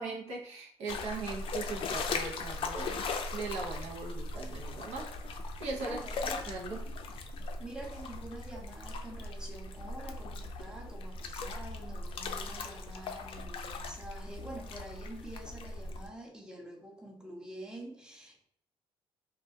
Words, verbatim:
esta gente se está aprovechando de la buena voluntad de mi mamá y eso le está pasando. Mira que ninguna llamada con relación ahora, cómo está, cómo ha pasado, no ninguna llamada, ningún mensaje. Bueno, por ahí empieza la llamada y ya luego concluyen